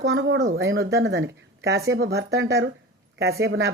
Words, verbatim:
కొనకూడదు ఆయన వద్దన్న దానికి. కాసేపు భర్త అంటారు, కాసేపు నా